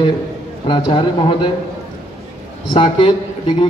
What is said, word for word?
प्राचार्य महोदय, साकेत डिग्री